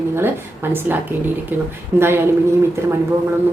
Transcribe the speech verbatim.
നിങ്ങൾ മനസ്സിലാക്കേണ്ടിയിരിക്കുന്നു. എന്തായാലും ഇനിയും ഇത്തരം അനുഭവങ്ങളൊന്നും